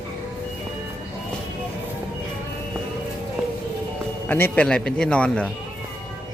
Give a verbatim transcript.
อันนี้เป็นอะไรเป็นที่นอนเหรอ